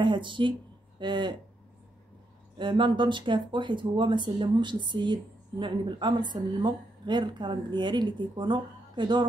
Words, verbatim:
هادشي أه أه ما نظنش كافئوا، حيت هو ما سلمهمش للسيد المعني بالامر، سلموا غير الكرنبلياري اللي كيكونوا كيدوروا